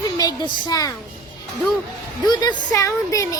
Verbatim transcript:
Make the sound. Do do the sound in